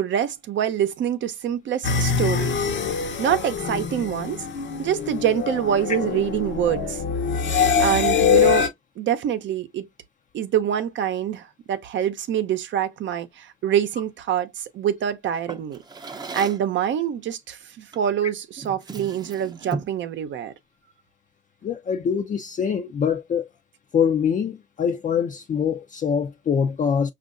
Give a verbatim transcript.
rest while listening to simplest stories. Not exciting ones, just the gentle voices reading words. And you know, definitely it is the one kind that helps me distract my racing thoughts without tiring me. And the mind just f- follows softly instead of jumping everywhere. Yeah, I do the same, but uh, for me, I find small, soft podcast